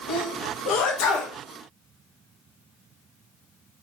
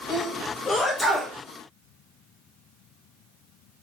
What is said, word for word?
(no speech)